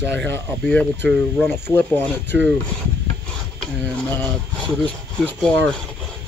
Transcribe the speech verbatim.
I ha I'll be able to run a flip on it too. And uh, so this, this bar